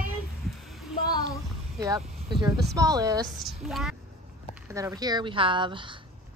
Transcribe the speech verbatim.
Small. Yep, because you're the smallest. Yeah. And then over here we have